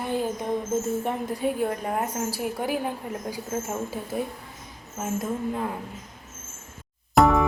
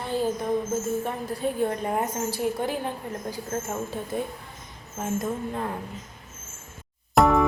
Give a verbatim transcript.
એ તો બધું કામ તો થઈ ગયું એટલે વાસણ છે કરી નાખો એટલે પછી પ્રથા ઉઠે તોય વાંધો ના આવે.